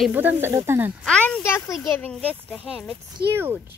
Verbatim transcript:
Ibu tang tak tanan. I'm definitely giving this to him. It's huge.